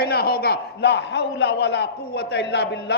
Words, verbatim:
होगा ला हौला वला कुव्वता इल्ला बिल्लाह।